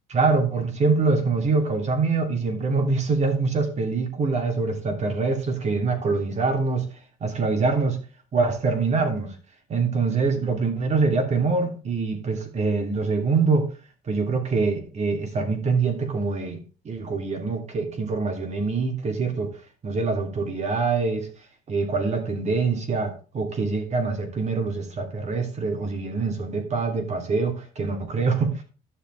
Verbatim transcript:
Claro, por siempre lo desconocido causa miedo y siempre hemos visto ya muchas películas sobre extraterrestres que vienen a colonizarnos, a esclavizarnos o a exterminarnos. Entonces, lo primero sería temor y pues eh, lo segundo, pues yo creo que eh, estar muy pendiente como de el gobierno, qué, qué información emite, ¿cierto? No sé, las autoridades, eh, cuál es la tendencia o qué llegan a hacer primero los extraterrestres o si vienen en son de paz, de paseo, que no, no creo.